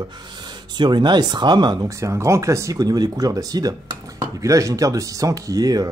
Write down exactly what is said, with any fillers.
sur une A S RAM, donc c'est un grand classique au niveau des couleurs d'acide. Et puis là j'ai une carte de six cents qui est